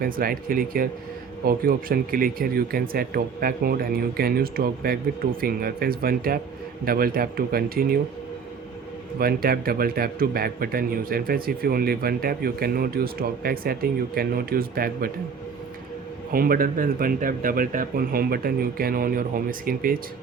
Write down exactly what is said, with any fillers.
means right click here, OK option click here, you can set talkback mode and you can use talkback with two fingers. Press one tap, double tap to continue, one tap, double tap to back button use. And friends, if you only one tap, you cannot use talkback setting, you cannot use back button. Home button, press one tap, double tap on home button, you can on your home screen page.